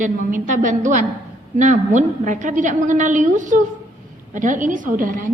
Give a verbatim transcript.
dan meminta bantuan. Namun mereka tidak mengenali Yusuf, padahal ini saudaranya.